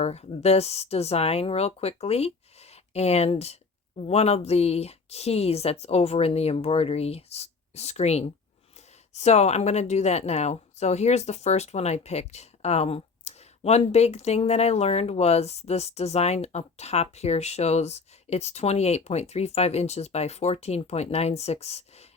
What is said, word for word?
this design real quickly. And one of the keys that's over in the embroidery screen. So I'm going to do that now. So here's the first one I picked. Um, one big thing that I learned was this design up top here shows it's twenty-eight point three five inches by fourteen point nine six